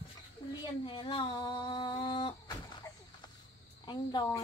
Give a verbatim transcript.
Liên thế là anh đòi